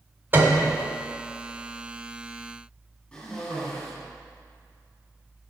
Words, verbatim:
(no speech)